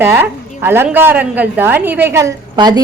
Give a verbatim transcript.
அலங்காரங்கள் தான் இவைகள். பதி